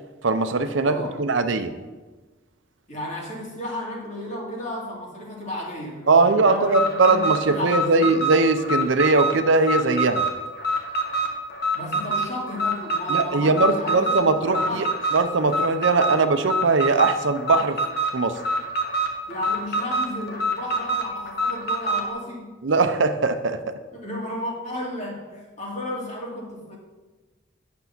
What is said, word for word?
فالمصاريف هناك اه هتكون عادية. يعني عشان السياحة هناك قليلة وكده فمصاريفها تبقى عادية. اه هي يعتبر بلد مصيفية زي زي اسكندرية وكده، هي زيها. بس انت مش شرط هناك لا هي المية مرسى مرسى عادي. مطروح دي، مرسى مطروح دي انا انا بشوفها هي احسن بحر في مصر. يعني مش هنزل البحر اطلع بحفظة مية على راسي. لا. ما انا بقول لك، اصل انا مش عارف كنت في